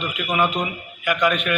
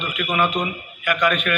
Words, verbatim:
दृष्टिकोनातून या कार्यशाळेत